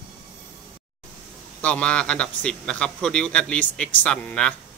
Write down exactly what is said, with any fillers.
ต่อมาอันดับสิบนะครับ produce at least x sun นะ